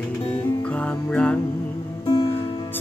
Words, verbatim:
ความรัง